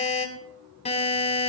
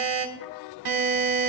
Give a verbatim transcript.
(no speech)